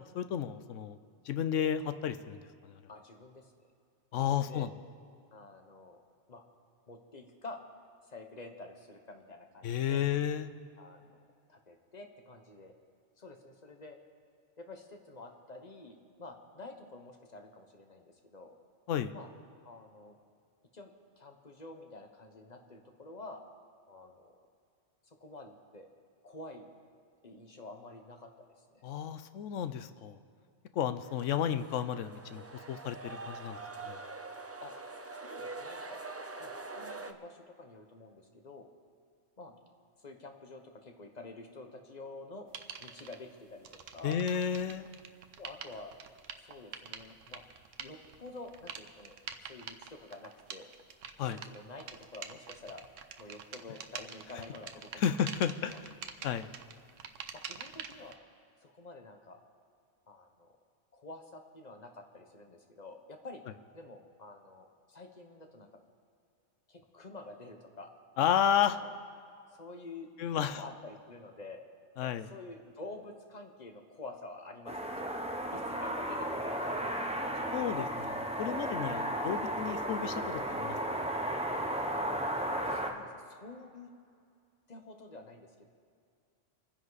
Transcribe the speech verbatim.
それとも、その、自分で貼ったりするんですかね、あれは。あ、自分ですね。自ああ、分で、そうなんだ。あの、ま、持っていくか、財布レンタルするかみたいな感へじで、え。あの、立ててって感じで、そうですね、それで、やっぱり施設もあったり、ま、ないところもしかしたらあるかもしれないんですけど、はい。まあ、あの、一応キャンプ場みたいな感じになってるところは、あの、そこまで怖いって印象はあんまりなかったですね。ああ、そうなんですか。結構、あの、その、山に向かうまでの道も舗装されてる感じなんですかね？あ、そうですね、なんか、ま、それも場所とかによると思うんですけど、まあ、そういうキャンプ場とか結構行かれる人たち用の道ができてたりとへか、え。ま、あとは、そうですね、ま、よっぽど、なんていうんですかね、そういう道とかがなくて、はい。設備がないってところはもしかしたら、もうよっぽど誰も行かないようなとことかもあるかもしれないんですけはい。ど、ま、基本的にはそこまでなんか、あの、怖さっていうのはなかったりするんですけど、やっぱりはい。でも、あの、最近だとなんか、結構熊が出るとか、あの、あそういうあ、熊。のもあったりするので、なんかはい。そういう動物関係の怖さはありますね、ちょっと。いつなんか出てくるか分かんないっていう感じは。そうですね。これまでに、あの、動物に遭遇したことってありますか？そうですね、遭遇ってほどではないんですけ